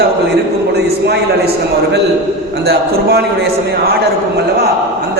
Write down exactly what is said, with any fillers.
அவர்கள் இருக்கும் பொழுது இஸ்மாயில் அலைஹிஸ்ஸலாம் அவர்கள் அந்த குர்பானியுடைய சமயம் ஆடு அறுக்கும் அல்லவா, அந்த